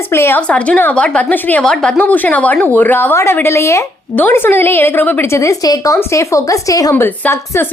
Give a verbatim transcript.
Play of, Arjuna award, Padmashri award, Padma Bhushan அவார்ட்னு ஒரு அவார்டை விடலையே. தோனி சொன்னதுலேயே எனக்கு ரொம்ப பிடிச்சது stay com, stay focus, stay humble, success.